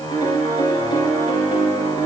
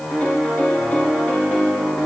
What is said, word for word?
(no speech)